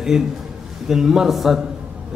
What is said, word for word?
إذن مرصد